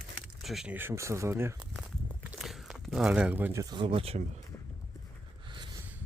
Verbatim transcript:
wcześniejszym sezonie. No ale jak będzie, to zobaczymy.